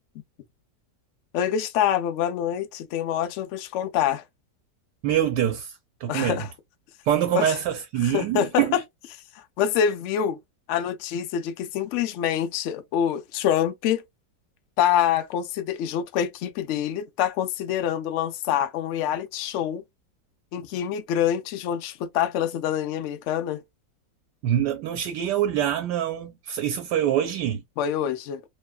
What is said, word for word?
Oi, Gustavo, boa noite. Tenho uma ótima para te contar. Meu Deus, tô com medo. Quando Você começa assim, você viu a notícia de que simplesmente o Trump tá consider... junto com a equipe dele, está considerando lançar um reality show em que imigrantes vão disputar pela cidadania americana? n- não cheguei a olhar, não. Isso foi hoje? Foi hoje.